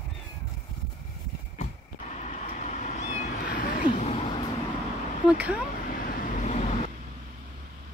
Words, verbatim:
Hi. Wanna come?